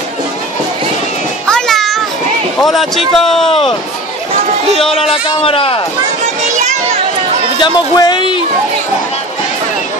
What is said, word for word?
Hola. Hola chicos. Y hola a la cámara. ¿Cómo te llamas? Me llamo Güey.